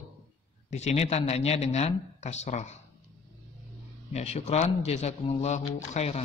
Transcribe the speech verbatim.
Di sini tandanya dengan kasrah. Ya, syukran, jazakumullahu khairan.